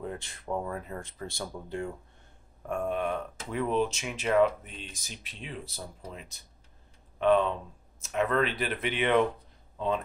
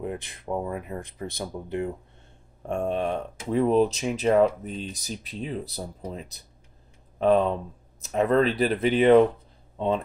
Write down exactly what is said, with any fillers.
which while we're in here, it's pretty simple to do. Uh, we will change out the C P U at some point. Um, I've already did a video on